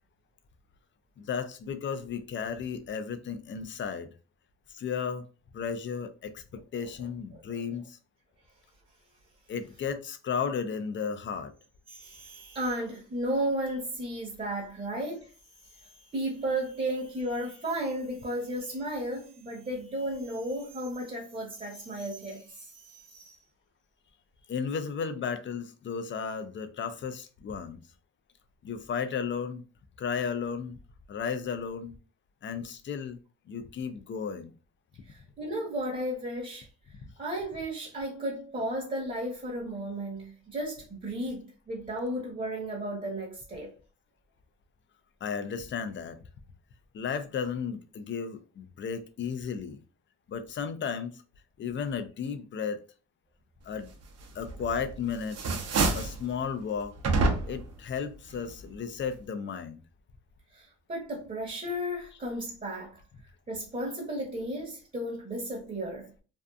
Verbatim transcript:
That's because we carry everything inside: fear, pressure, expectation, dreams. It gets crowded in the heart. And no one sees that, right? People think you are fine because you smile, but they don't know how much efforts that smile takes. Invisible battles, those are the toughest ones. You fight alone, cry alone, rise alone, and still you keep going. You know what I wish? I wish I could pause the life for a moment. Just breathe without worrying about the next step. I understand that. Life doesn't give break easily, but sometimes even a deep breath, a, a quiet minute, a small walk, it helps us reset the mind. But the pressure comes back. Responsibilities don't disappear.